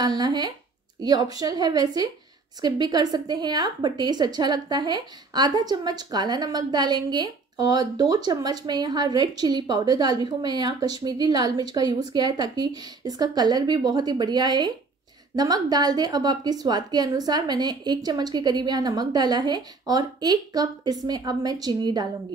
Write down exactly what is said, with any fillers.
डालना है, ये ऑप्शनल है, वैसे स्किप भी कर सकते हैं आप, बट टेस्ट अच्छा लगता है। आधा चम्मच काला नमक डालेंगे और दो चम्मच मैं यहाँ रेड चिली पाउडर डाल रही हूँ। मैं यहाँ कश्मीरी लाल मिर्च का यूज़ किया है ताकि इसका कलर भी बहुत ही बढ़िया आए। नमक डाल दें अब आपके स्वाद के अनुसार, मैंने एक चम्मच के करीब यहाँ नमक डाला है और एक कप इसमें अब मैं चीनी डालूंगी।